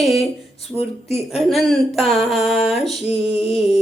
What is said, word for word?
स्फूर्ती अनंताशी.